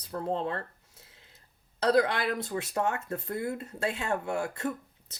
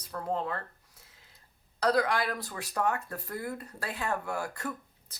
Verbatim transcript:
from Walmart. Other items were stocked. The food, they have uh, coop